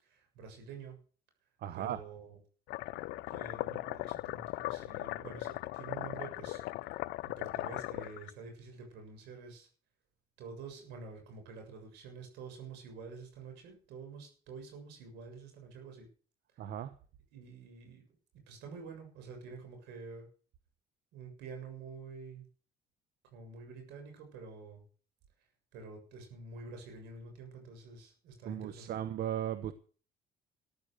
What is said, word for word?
brasileño, Ajá. pero eh, exactamente, sí, bueno, sí, tiene un nombre pues portugués que está difícil de pronunciar, es todos, bueno, como que la traducción es todos somos iguales esta noche, todos, todos somos iguales esta noche, algo así. Ajá. Y, y pues está muy bueno, o sea, tiene como que un piano muy, como muy británico, pero, pero es muy brasileño al mismo tiempo, entonces está Como interesante. samba,